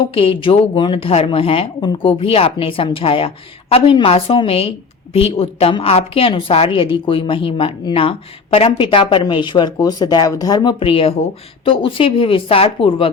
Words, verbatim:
के जो गुण धर्म हैं उनको भी आपने समझाया। अब इन मासों में भी उत्तम आपके अनुसार यदि कोई महिमा परमपिता परमेश्वर को सदैव धर्म प्रिय हो तो उसे भी विस्तार पूर्वक